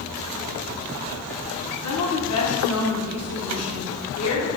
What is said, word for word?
I have the best known solution here.